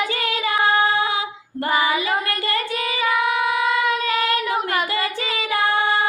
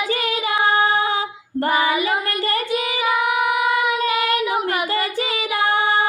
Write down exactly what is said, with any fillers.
गजरा, बालों में गजरा, नैनों का गजरा।